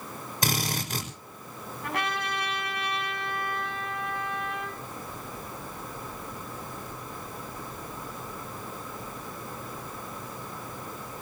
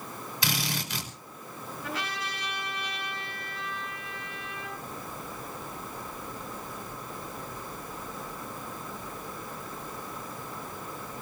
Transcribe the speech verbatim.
(no speech)